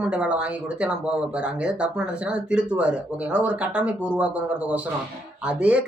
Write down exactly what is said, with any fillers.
முட்டை வேலை வாங்கி கொடுத்து எல்லாம் போக வைப்பார். அங்கே எதாவது தப்பு நடந்துச்சுன்னா அதை திருத்துவார். ஓகேங்களா, ஒரு கட்டமைப்பு உருவாக்கணுங்கிறதுக்கோசரம். அதே